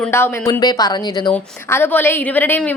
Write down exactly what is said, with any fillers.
ഉണ്ടാവുമെന്ന് മുൻപേ പറഞ്ഞിരുന്നു. അതുപോലെ ഇരുവരുടെയും